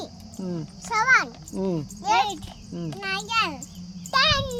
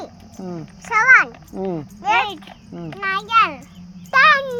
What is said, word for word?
seven, eight, nine, ten.